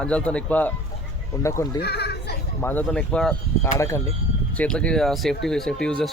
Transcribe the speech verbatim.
మాంజాలతో ఎక్కువ ఉండకండి, మాంజాలతో ఎక్కువ ఆడకండి, చేతులకి సేఫ్టీ సేఫ్టీ యూజ్